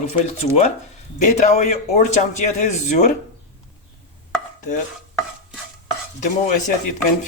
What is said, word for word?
फल चोर बे त्रो यह ओड चमच ये जोर तो दिमो अस ये